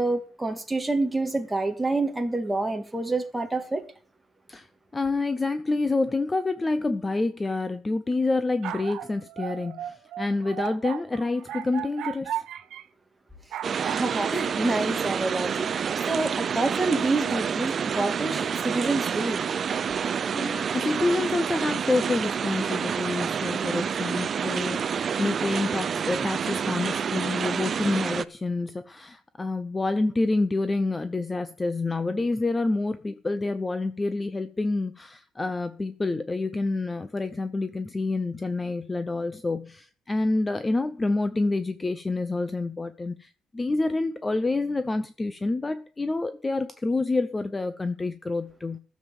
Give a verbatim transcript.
The constitution gives a guideline and the law enforces part of it. Uh, exactly. So think of it like a bike, yeah. Duties are like brakes and steering, and without them, rides become dangerous. Nice analogy. So, apart from these duties, what do citizens do? Citizens also have social responsibilities like elections, they may paying tax, uh, taxes honestly, voting in elections, uh, volunteering during uh, disasters. Nowadays, there are more people, they are voluntarily helping uh, people. Uh, you can, uh, for example, you can see in Chennai flood also. And, uh, you know, promoting the education is also important. These aren't always in the constitution, but, you know, they are crucial for the country's growth too.